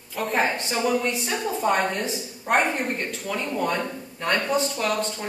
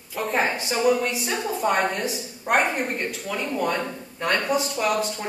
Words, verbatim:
Okay, so when we simplify this, right here we get twenty-one. nine plus twelve is twenty-one.